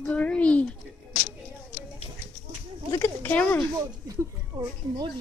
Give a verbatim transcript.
Blurry. Look at the camera.